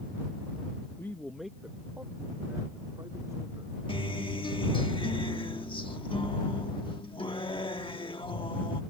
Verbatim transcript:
We will make the call at private center. It's a long way home.